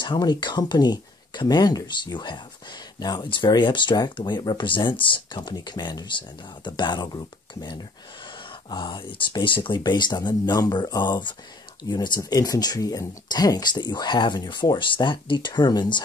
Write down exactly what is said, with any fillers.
how many company commanders you have. Now, it's very abstract, the way it represents company commanders and uh, the battle group commander. Uh, it's basically based on the number of units of infantry and tanks that you have in your force. That determines